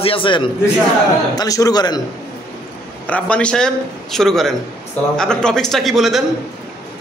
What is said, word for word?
রাজি আছেন? তাহলে শুরু করেন। রাব্বানী সাহেব শুরু করেন। আপনার টপিকসটা কি বলে দেন।